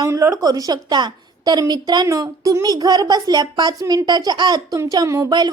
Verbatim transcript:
Download करू शकता। तर मित्रांनो, तुम्ही घर बसल्या पाच मिनिटाच्या आत तुमच्या मोबाईल